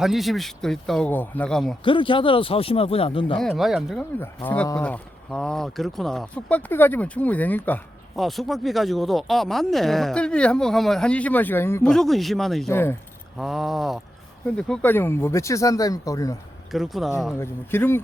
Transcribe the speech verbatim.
한 이십 일씩도 있다 오고 나가면. 그렇게 하더라도 사오십만 원이 안 든다? 네, 많이 안 들어갑니다. 아, 생각보다. 아, 그렇구나. 숙박비 가지면 충분히 되니까. 아, 숙박비 가지고도, 아, 맞네. 네, 호텔비 한번 하면 한 이십만 원씩 아닙니까? 무조건 이십만 원이죠. 네. 아. 근데 그것까지는 뭐 며칠 산다입니까, 우리는. 그렇구나. 기름